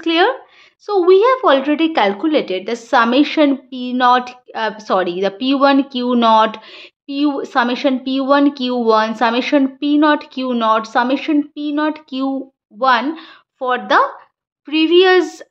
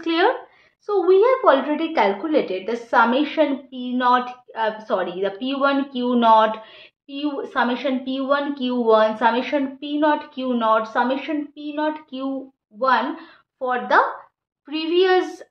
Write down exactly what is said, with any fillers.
Clear? So we have already calculated the summation P naught, uh, sorry, the P one Q naught, P, summation P one Q one, summation P naught Q naught, summation P naught Q one for the previous